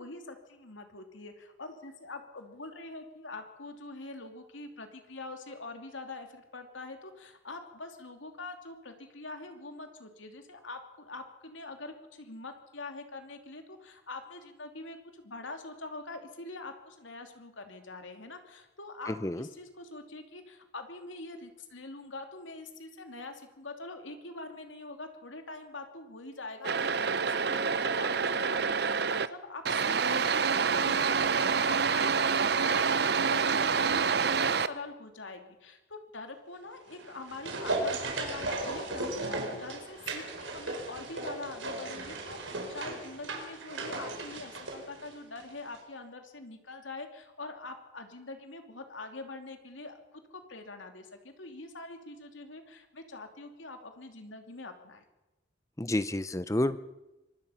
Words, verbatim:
वही सच्ची हिम्मत होती है। और जैसे आप बोल रहे हैं कि आपको जो है लोगों की प्रतिक्रियाओं से और भी ज़्यादा इफ़ेक्ट पड़ता है, तो आप बस लोगों का जो प्रतिक्रिया है वो मत सोचिए। जैसे आपको आपने अगर कुछ हिम्मत किया है करने के लिए, तो आपने ज़िंदगी में कुछ बड़ा सोचा होगा, इसीलिए आप कुछ नया शुरू करने जा रहे हैं ना। तो हुँ, आप हुँ। इस चीज़ को सोचिए कि अभी मैं ये रिस्क ले लूँगा तो मैं इस चीज़ से नया सीखूँगा। चलो एक ही बार में नहीं होगा, थोड़े टाइम बाद तो हो ही जाएगा, मैं धीरे से करूँगा। तो जब आप शुरू करेंगे ना, सरल हो जाएगी। तो डर को ना एक हमारी आदत की तरह रखिए, और डर से सीख के हम और भी ज़्यादा आगे बढ़ेंगे। तो शायद ज़िंदगी में जो है आपको ये असफलता का जो डर है आपके अंदर से निकल जाए, और आप अ, ज़िंदगी में बहुत आगे बढ़ने के लिए खुद को प्रेरणा दे सकें। तो ये सारी चीज़ें जो है मैं चाहती हूँ कि आप अपनी ज़िंदगी में अपनाएँ। जी, जी, ज़रूर।